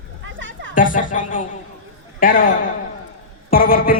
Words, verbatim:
दर्शक बंधु यार परवर्ती